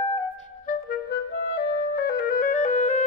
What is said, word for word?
(no speech)